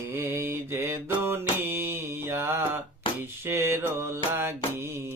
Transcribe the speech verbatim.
এই যে দুনিয়া কিসের লাগি।